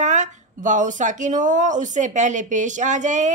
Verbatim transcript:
वाव साकिनो उससे पहले पेश आ जाए।